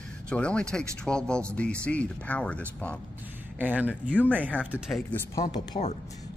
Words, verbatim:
So it only takes twelve volts D C to power this pump. And you may have to take this pump apart.